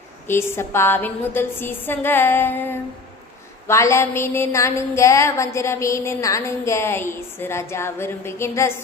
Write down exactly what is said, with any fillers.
ஏசப்பாவின் முதல் சீசங்க. வாழை மீன் நானுங்க, வஞ்சர மீன் நானுங்க, ஏசு ராஜா விரும்புகின்ற